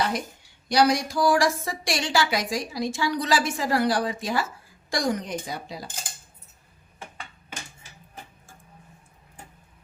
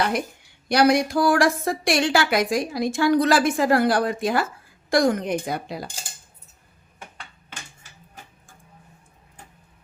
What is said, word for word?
आहे. यामध्ये थोडंसं तेल टाकायचं आहे आणि छान गुलाबीसर रंगावरती हा तळून घ्यायचा आपल्याला.